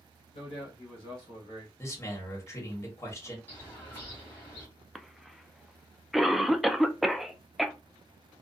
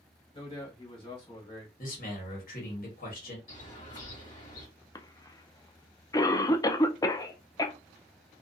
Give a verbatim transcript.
No doubt he was also a very... This manner of treating the question...